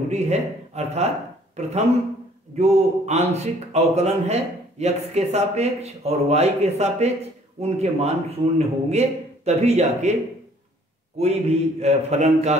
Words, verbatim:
जरूरी है, अर्थात प्रथम जो आंशिक अवकलन है x के सापेक्ष और y के सापेक्ष उनके मान शून्य होंगे, तभी जाके कोई भी फलन का